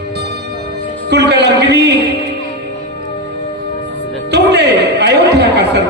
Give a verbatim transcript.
कुल कलम तुमने अयोध्या का